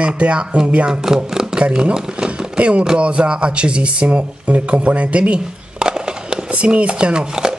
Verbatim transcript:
Ha un bianco carino e un rosa accesissimo nel componente B. Si mischiano